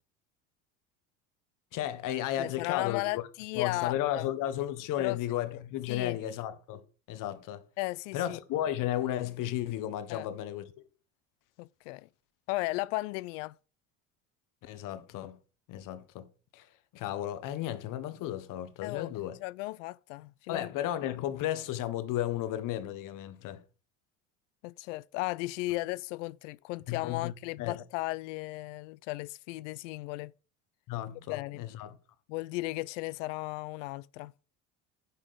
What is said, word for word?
Cioè, hai, hai Cioè, sarà una azzeccato la risposta, malattia, però la, eh, sol- la soluzione, però dico, è se- più, più generica, sì, esatto, esatto. eh, sì, Però se sì, vuoi ce n'è una in specifico, ma già va eh, bene così. ok. Vabbè, la pandemia. Esatto, esatto. Cavolo, eh niente, mi è battuto stavolta, Eh, tre a oh, ce due. l'abbiamo fatta, Vabbè, però finalmente. nel complesso siamo due a uno per me praticamente. Eh, certo. Ah, dici adesso contri- contiamo anche le Eh, battaglie, cioè le sfide singole. Va esatto, bene. esatto. Vuol dire che ce ne sarà un'altra.